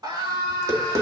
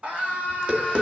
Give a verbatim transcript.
(no speech)